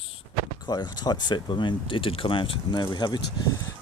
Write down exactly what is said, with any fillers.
Quite a tight fit, but I mean, it did come out, and there we have it.